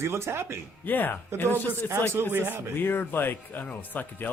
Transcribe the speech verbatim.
He looks happy. Yeah, the dog looks just, it's absolutely like, it's happy. Weird, like I don't know, psychedelic.